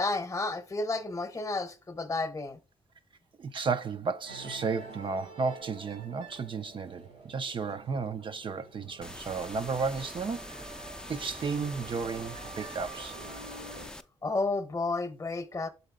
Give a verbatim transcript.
Die, huh? I feel like emotional scuba diving. Exactly, but to save no no oxygen, no oxygen is needed. Just your you know just your attention. So number one is you know texting during pickups. Oh boy, breakup.